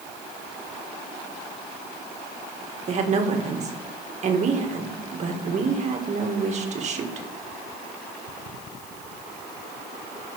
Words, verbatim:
They had no weapons, and we had, but we had no wish to shoot.